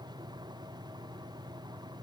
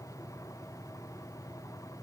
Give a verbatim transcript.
(no speech)